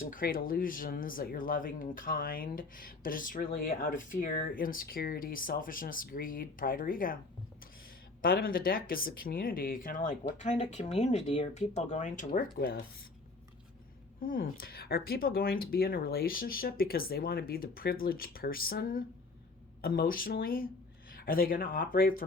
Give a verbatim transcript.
and create illusions that you're loving and kind, but it's really out of fear, insecurity, selfishness, greed, pride, or ego. Bottom of the deck is the community. Kind of like, what kind of community are people going to work with? Hmm. Are people going to be in a relationship because they want to be the privileged person emotionally? Are they going to operate from